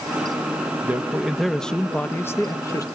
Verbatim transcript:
Therefore, in their assumed body, it's the actress.